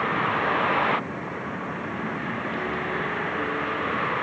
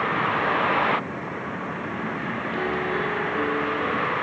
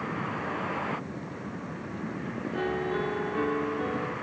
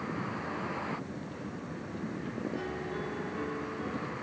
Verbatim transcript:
(no speech)